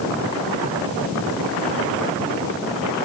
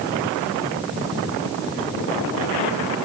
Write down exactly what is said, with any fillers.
(no speech)